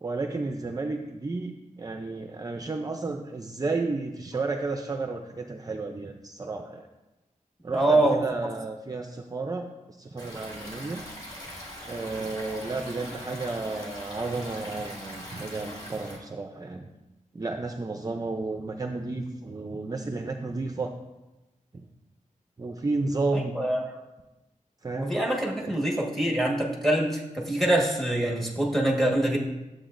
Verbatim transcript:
ولكن الزمالك دي يعني انا مش فاهم اصلا ازاي في الشوارع كده الشجر والحاجات الحلوه دي يعني الصراحه يعني رحنا اه كده فيها السفاره السفاره العلمانيه. آه لا بجد حاجه عظمه يعني حاجه محترمه بصراحه يعني. لا ناس منظمه والمكان نظيف والناس اللي هناك نظيفه وفي نظام ايوه يعني. فاهم. وفي اماكن هناك نظيفه كتير، يعني انت بتتكلم كان في كده س- يعني سبوت هناك جامده جدا.